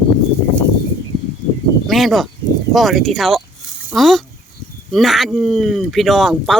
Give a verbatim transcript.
แม่นบ่พ่อเลยที่เท้าอ๋อนั่นพี่น้องเป่า